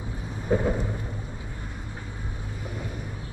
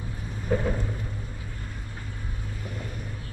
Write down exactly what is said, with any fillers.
(no speech)